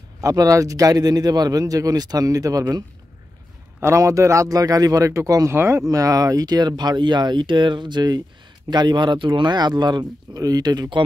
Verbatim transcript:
আপনারা গাড়িতে নিতে পারবেন, যে কোনো স্থানে নিতে পারবেন। আর আমাদের আদলার গাড়ি ভাড়া একটু কম হয়, ইটের ভাড়া ইয়া ইটের যে গাড়ি ভাড়া তুলনায় আদলার ইটা একটু কম